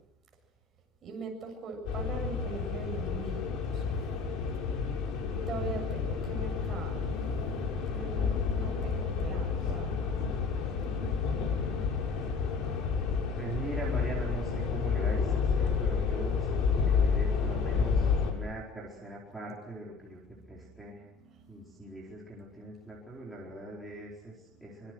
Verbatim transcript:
y me tocó pagar el colegio de los niños. Todavía tengo que mercar, no tengo plata. Pues mira, Mariana, no sé cómo le vais a hacer, pero yo te por lo menos una tercera parte de lo que yo te presté. Y si dices que no tienes plata, pues la verdad es, es, esa,